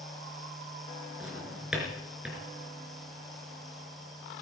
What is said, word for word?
(no speech)